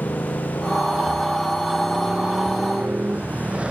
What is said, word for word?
(no speech)